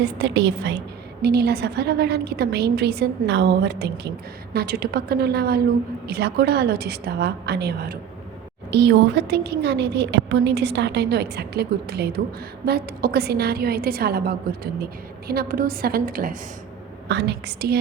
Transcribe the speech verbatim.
Is the day five. నేను ఇలా suffer అవ్వడానికి ద మెయిన్ రీజన్ నా ఓవర్ థింకింగ్. నా చుట్టుపక్కల ఉన్న వాళ్ళు ఇలా కూడా ఆలోచిస్తావా అనేవారు. ఈ ఓవర్ థింకింగ్ అనేది ఎప్పటి నుంచి స్టార్ట్ అయిందో ఎగ్జాక్ట్లీ గుర్తులేదు, బట్ ఒక సినారియో అయితే చాలా బాగా గుర్తుంది. నేను అప్పుడు సెవెంత్ క్లాస్. ఆ నెక్స్ట్ ఇయర్